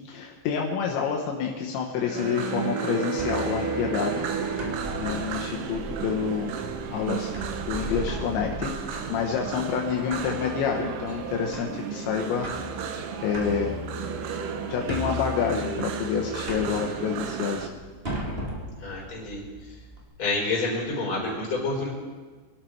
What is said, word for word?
Tem algumas aulas também que são oferecidas de forma presencial lá em Piedade, no Instituto, pelo aulas do English Connect, mas já são para nível intermediário. Então é interessante que saiba, é, já tem uma bagagem para poder assistir as aulas presenciais. Ah, entendi. É, inglês é muito bom, abre muita oportunidade.